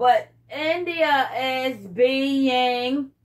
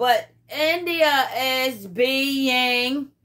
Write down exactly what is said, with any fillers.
But India is being